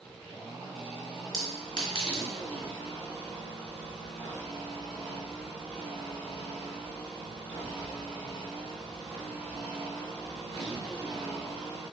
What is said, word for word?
(no speech)